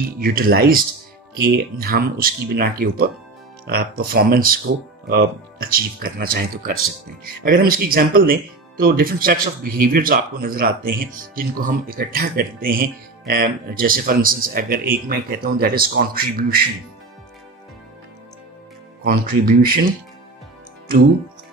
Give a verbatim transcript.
Utilised कि हम उसकी बिना के ऊपर परफॉर्मेंस को अचीव करना चाहें तो कर सकते हैं। अगर हम इसकी एग्जांपल दें तो डिफरेंट सेट्स ऑफ बिहेवियर्स आपको नजर आते हैं जिनको हम इकट्ठा करते हैं। जैसे फॉर इंस्टेंस अगर एक मैं कहता हूं that is contribution contribution to